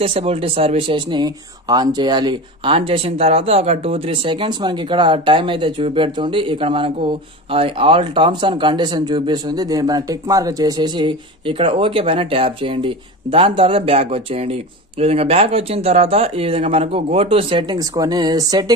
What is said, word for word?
Accessibility services ని on చేయాలి. On చేసిన తర్వాత ఒక టూ త్రీ సెకండ్స్ మనకి ఇక్కడ టైం అయితే చూపెడుతుంది. ఇక్కడ మనకు ఆల్ టర్మ్స్ అండ్ కండిషన్ చూపిస్తుంది. దీని పైన టిక్ మార్క్ చేసేసి ఇక్కడ ఓకే పైన ట్యాప్ చేయండి. దాని తర్వాత బ్యాక్ వచ్చేయండి. ఈ విధంగా బ్యాక్ వచ్చిన తర్వాత ఈ విధంగా మనకు గో టు సెట్టింగ్స్ కొని సెట్టింగ్